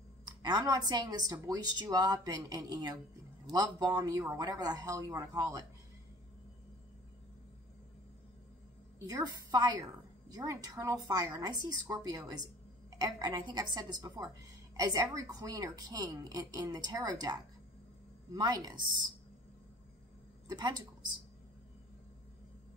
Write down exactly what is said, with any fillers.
And I'm not saying this to boist you up and, and you know, love bomb you or whatever the hell you want to call it. Your fire, your internal fire, and I see Scorpio as, every, and I think I've said this before, as every queen or king in, in the tarot deck, minus the pentacles.